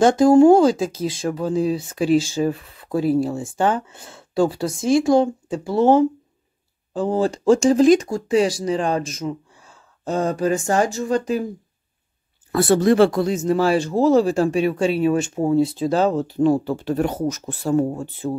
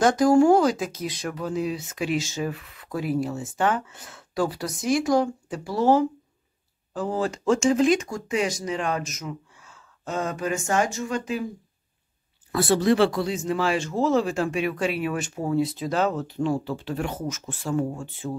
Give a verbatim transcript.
дати умови такі, щоб вони скоріше вкорінялись, так? Тобто світло, тепло. От, От влітку теж не раджу е, пересаджувати. Особливо, коли знімаєш голови, там переукорінюєш повністю, да, от, ну, тобто верхушку саму оцю.